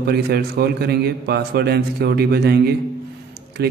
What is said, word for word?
ऊपर की side scroll करेंगे, पासवर्ड एंड सिक्योरिटी पे जाएंगे,